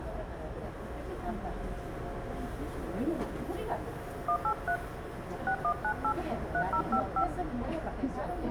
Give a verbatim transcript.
(no speech)